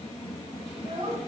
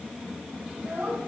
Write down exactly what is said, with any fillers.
No.